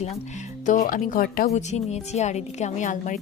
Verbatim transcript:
তো আমি ঘরটাও গুছিয়ে নিয়েছি আর এদিকে আমি আলমারি